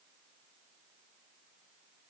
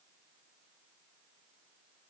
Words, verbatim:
(no speech)